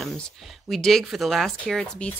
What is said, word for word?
We dig for the last carrots, beets,